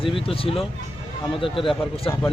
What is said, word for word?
জীবিত ছিল, আমাদেরকে রেফার করছে হাঁপানি